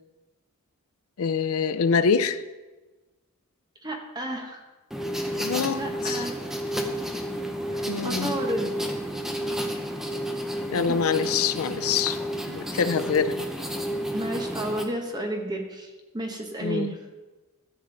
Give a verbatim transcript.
آه، المريخ. لا يلا معلش معلش فكرها بغيرها. معلش تعوضيها السؤال الجاي. ماشي اسأليني.